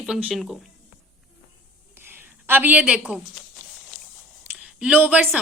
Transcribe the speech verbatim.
Function को। अब ये देखो लोअर सम